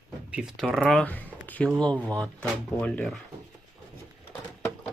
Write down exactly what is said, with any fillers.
Півтора кіловата бойлер.